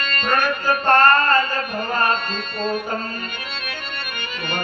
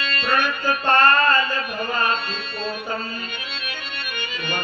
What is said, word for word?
व्रतपाल भवाभि Potom